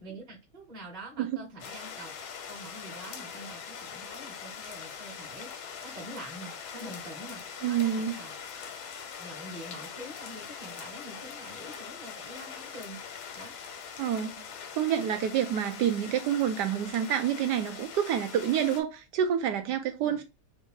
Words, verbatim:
Vì nếu là lúc nào đó mà cơ thể đang cần câu hỏi gì đó mà tôi đọc cái cảm thấy là tôi thấy là cơ thể nó tĩnh lặng nè, nó bình tĩnh nè, nó đang là nhận diện mọi thứ trong những cái hiện tại đó thì chính là ý tưởng là phải lắng chừng đó. Ờ, công nhận là cái việc mà tìm những cái nguồn cảm hứng sáng tạo như thế này nó cũng cứ phải là tự nhiên đúng không? Chứ không phải là theo cái khuôn